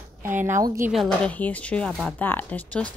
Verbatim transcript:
and I will give you a little history about that. There's just